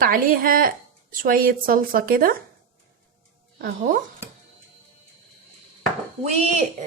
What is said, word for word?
عليها شوية صلصة كده اهو، و